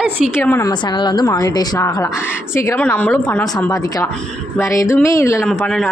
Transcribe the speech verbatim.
சீக்கிரமாக நம்ம சேனலில் வந்து மானிட்டேஷன் ஆகலாம், சீக்கிரமாக நம்மளும் பணம் சம்பாதிக்கலாம். வேறு எதுவுமே இதில் நம்ம பண்ணணும்.